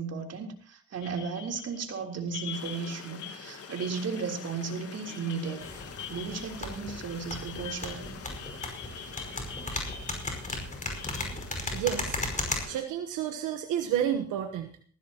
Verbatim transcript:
important, and awareness can stop the misinformation. A digital responsibility is needed. Do you check the news sources before sharing? Yes, checking sources is very important.